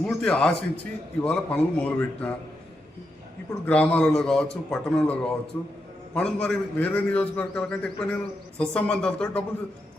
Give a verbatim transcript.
స్ఫూర్తి ఆశించి ఇవాళ పనులు మొదలుపెట్టిన ఇప్పుడు గ్రామాలలో కావచ్చు పట్టణంలో కావచ్చు పనులు మరి వేరే నియోజకవర్గాల కంటే ఎక్కువ నేను సత్సంబంధాలతో డబ్బులు